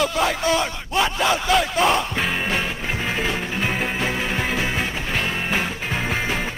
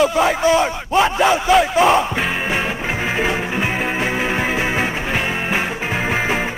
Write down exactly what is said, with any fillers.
Breakboard! One, two, three, four!